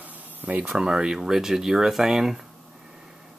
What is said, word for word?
made from a rigid urethane.